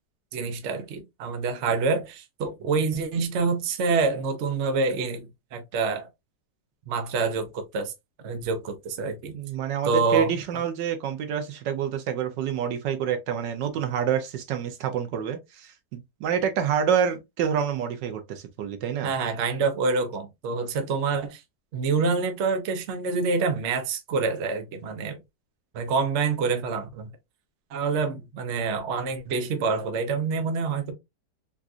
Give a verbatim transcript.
জিনিসটা আর কি, আমাদের হার্ডওয়্যার। তো ওই জিনিসটা হচ্ছে নতুন ভাবে এই একটা মাত্রা যোগ করতেছে, যোগ করতেছে আর কি। মানে তো আমাদের ট্রেডিশনাল যে কম্পিউটার আছে সেটা বলতেছে একবার ফুলি মডিফাই করে একটা মানে নতুন হার্ডওয়্যার সিস্টেম স্থাপন করবে। মানে এটা একটা হার্ডওয়্যার কে ধরো আমরা মডিফাই করতেছি ফুললি, তাই না? হ্যাঁ হ্যাঁ, কাইন্ড অফ ওই রকম। তো হচ্ছে তোমার নিউরাল নেটওয়ার্কের সঙ্গে যদি এটা ম্যাচ করে যায় আর কি, মানে মানে কম্বাইন করে ফেলানো হয়, তাহলে মানে অনেক বেশি পাওয়ারফুল। এটা নিয়ে মনে হয় হয়তো